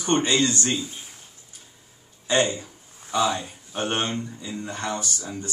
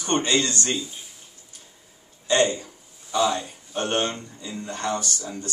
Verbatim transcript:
called A to Z. A. I, alone in the house and the